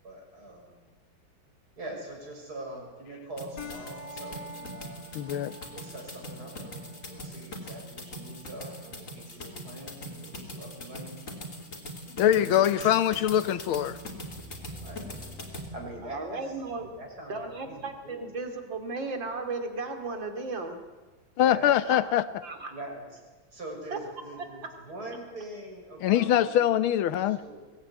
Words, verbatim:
But um, yeah, so just uh, give me a call tomorrow. So uh, you bet. We'll set something up and we'll see exactly what you need to go. We'll get you a plan and get you up and running. There you go. You found what you're looking for. I mean, that, that's, that sounds don't act like the Invisible Man. I already got one of them. So there's, there's one thing. And he's not selling either, huh?